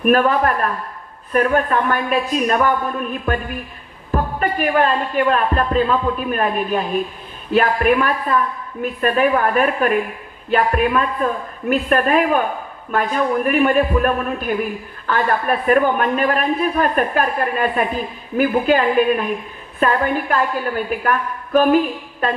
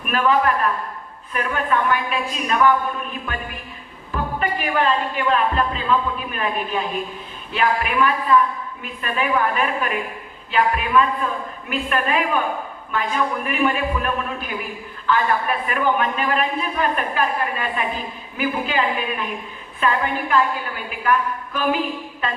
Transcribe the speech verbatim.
नवाबाला सर्वसामान्याची नवाब म्हणून ही पदवी फक्त केवळ आणि केवळ आपल्या प्रेमापोटी मिळालेली आहे. या प्रेमाचा मी सदैव आदर करेन. या प्रेमाचं मी सदैव माझ्या ओंजळीमध्ये फुलं म्हणून ठेवीन. आज आपल्या सर्व मान्यवरांचा सत्कार करण्यासाठी मी बुके आणलेले नाहीत. साहेबांनी काय केलं माहिती का, कमी